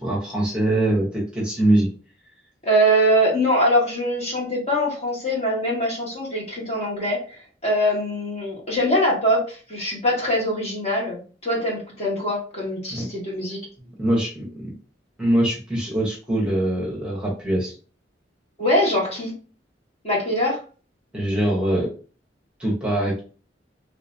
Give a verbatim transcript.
Rap français, euh, peut-être quel style de musique? Euh, non, alors je chantais pas en français, ma- même ma chanson, je l'ai écrite en anglais. Euh, j'aime bien la pop, je suis pas très originale. Toi, t'aimes, t'aimes quoi comme petit style de musique? Moi, je, moi, je suis plus old school euh, rap U S. Ouais, genre qui? Mac Miller? Genre euh, Tupac,